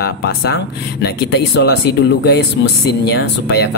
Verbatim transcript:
pasang. Nah, kita isolasi dulu guys mesinnya supaya